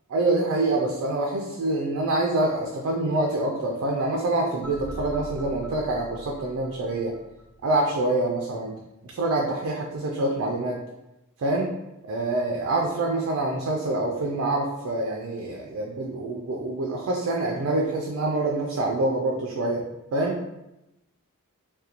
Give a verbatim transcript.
ايوه دي حقيقة، بس انا بحس ان انا عايز استفاد من وقتي اكتر، فاهم؟ يعني مثلا اقعد في البيت اتفرج مثلا زي ما قلت لك على كورسات تنمية بشرية، العب شوية مثلا، اتفرج على الدحيح اكتسب شوية معلومات، فاهم؟ آه، اقعد اتفرج مثلا على مسلسل او فيلم اعرف آه، يعني بال- وب- وبالاخص يعني اجنبي، بحيث ان انا امرن نفسي على اللغة برضه شوية، فاهم؟